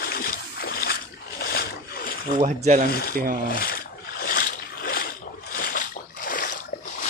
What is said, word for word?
buah jalan gitu ya.